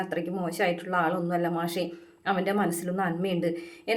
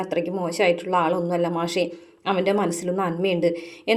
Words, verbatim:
അത്രയ്ക്ക് മോശമായിട്ടുള്ള ആളൊന്നുമല്ല മാഷേ, അവൻ്റെ മനസ്സിലൊന്നും നന്മയുണ്ട്.